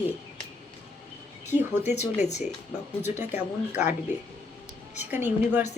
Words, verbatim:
কি হতে চলেছে বা পুজোটা কেমন কাটবে, সেখানে ইউনিভার্সে